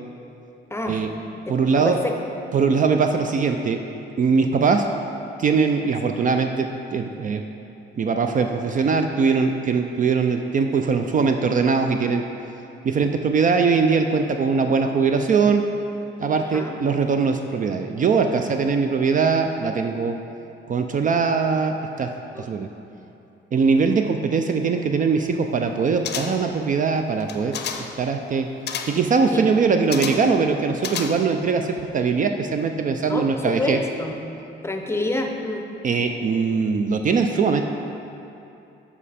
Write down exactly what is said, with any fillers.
Ah, Eh, por un lado, perfecto. por un lado me pasa lo siguiente, mis papás tienen, y afortunadamente eh, eh, mi papá fue profesional, tuvieron, tienen- tuvieron el tiempo y fueron sumamente ordenados y tienen diferentes propiedades y hoy en día él cuenta con una buena jubilación, aparte los retornos de sus propiedades. Yo alcancé a tener mi propiedad, la tengo controlada, está, está súper bien. El nivel de competencia que tienen que tener mis hijos para poder optar a una propiedad, para poder optar a este, que quizás es un sueño medio latinoamericano, pero que a nosotros igual nos entrega cierta estabilidad, especialmente pensando en No, por nuestra vejez, supuesto. Tranquilidad. Mm. eh, mm, lo tienen sumamente.